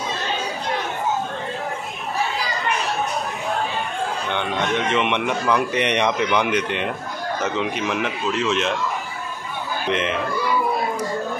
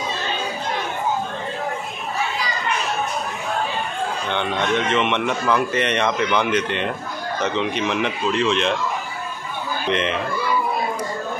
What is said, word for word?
नारियल जो मन्नत मांगते हैं यहाँ पे बांध देते हैं ताकि उनकी मन्नत पूरी हो जाए।